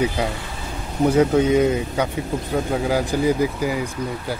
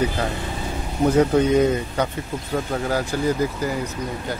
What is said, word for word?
दिखा है। मुझे तो ये काफ़ी खूबसूरत लग रहा है। चलिए देखते हैं इसमें क्या